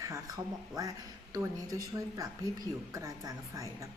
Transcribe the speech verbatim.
ค่ะเขาบอกว่าตัวนี้จะช่วยปรับให้ผิวกระจ่างใสแล้ว